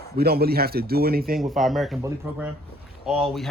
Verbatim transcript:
We don't really have to do anything with our American Bully program. All we have